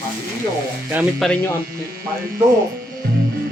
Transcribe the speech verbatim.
Gamit pa rin yung amp. Paldo.